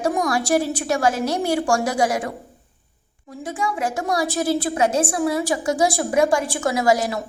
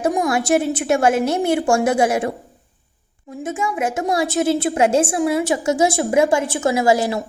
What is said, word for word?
వ్రతము ఆచరించుట వలనే మీరు పొందగలరు. ముందుగా వ్రతము ఆచరించు ప్రదేశమును చక్కగా శుభ్రపరచుకొనవలెను.